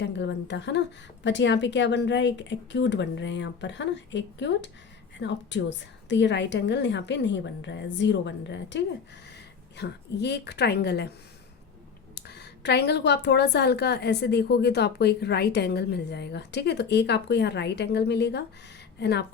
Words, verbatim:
Rectangle बनता है ना, बट यहाँ पे क्या बन रहा है, एक एक्यूट बन रहे हैं यहाँ पर, है ना, एक्यूट एंड ऑब्ट्यूज। तो ये राइट एंगल यहाँ पे नहीं बन रहा है, ज़ीरो बन रहा है, ठीक है। हाँ, ये एक ट्राइंगल है। ट्राइंगल को आप थोड़ा सा हल्का ऐसे देखोगे तो आपको एक राइट एंगल मिल जाएगा, ठीक है। तो एक आपको यहाँ राइट एंगल मिलेगा एंड आपको